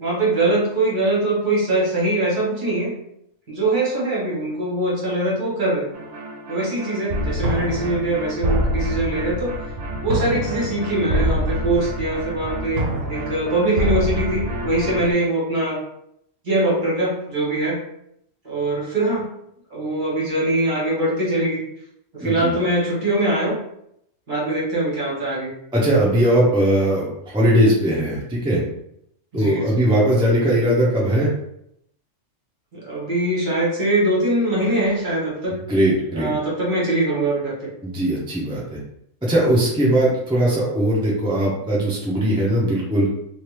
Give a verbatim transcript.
वहाँ पे गलत कोई गलत और कोई स सही ऐसा कुछ नहीं है। जो है सो है अभी उनको वो अच्छा लग रहा है तो वो कर रहे हैं। तो वैसी ही चीज़ है, जैसे मैंने डिसीज़न लिया वैसे वो डिसीज़न ले रहे हैं, तो वो सारी चीज़ें सीखी मैंने वहाँ पे कोर्स किया, फिर वहाँ पे एक पब्लिक यूनिवर्सिटी थी, वहीं से मैंने वो अपना किया डॉक्टर का, जो भी है। और फिर हाँ, वो अभी जर्नी आगे बढ़ती चली गई। फिलहाल जी। तो मैं छुट्टियों में आया हूँ, बाद में देखते हैं अभी क्या होता है आगे। अच्छा, अभी आप अ, हॉलिडेज़ पे हैं, ठीक है? तो जी, जी। अभी वापस जाने का इरादा कब है? अभी शायद से दो तीन महीने हैं शायद अब तक। Great, great. अ, तब तक मैं चिल ही करूँगा अभी घर पे। जी, अच्छी बात है। अच्छा, उसके बाद थोड़ा-सा और देखो, आपका जो स्टोरी है ना, बिल्कुल